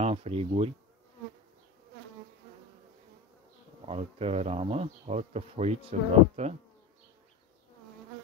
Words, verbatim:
friguri, o altă ramă, o altă foiță dată.